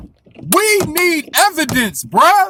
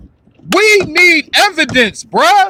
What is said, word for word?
We need evidence, bruh.